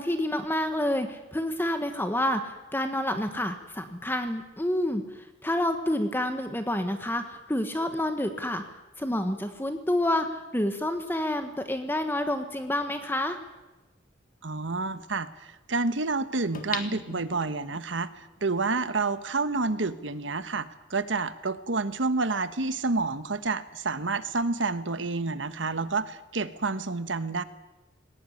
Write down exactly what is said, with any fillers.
ที่ดีมากๆเลยเพิ่งทราบเลยค่ะว่าการนอนหลับนะคะสำคัญอืมถ้าเราตื่นกลางดึกบ่อยๆนะคะหรือชอบนอนดึกค่ะสมองจะฟื้นตัวหรือซ่อมแซมตัวเองได้น้อยลงจริงบ้างไหมคะอ๋อค่ะการที่เราตื่นกลางดึกบ่อยๆอะนะคะหรือว่าเราเข้านอนดึกอย่างเงี้ยค่ะก็จะรบกวนช่วงเวลาที่สมองเขาจะสามารถซ่อมแซมตัวเองอะนะคะแล้วก็เก็บความทรงจำได้